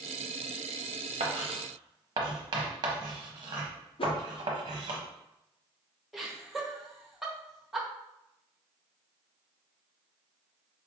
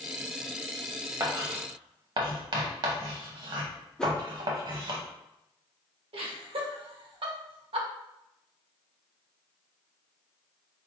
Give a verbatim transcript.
(no speech)